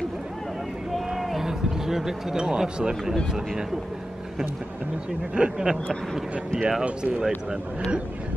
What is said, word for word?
Yes, they deserved it today. Oh, absolutely, absolutely, yeah. Yeah, absolutely, later then.